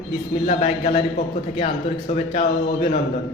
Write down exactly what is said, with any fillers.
বিসমিল্লাহ বাইক গ্যালারির পক্ষ থেকে আন্তরিক শুভেচ্ছা ও অভিনন্দন।